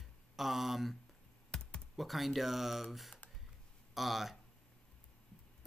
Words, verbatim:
um, what kind of uh,